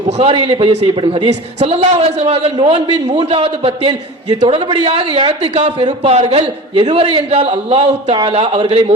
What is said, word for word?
புகாரியிலே பதிவு செய்யப்படும் ஹதீஸ். ஸல்லல்லாஹு அலைஹி வஸல்லம் அவர்கள் நோன்பின் மூன்றாவது பத்தில் தொடர்படியாக இஅ்திகாஃப் இருப்பார்கள். எதுவரை என்றால் அல்லாஹ் தஆலா அவர்களை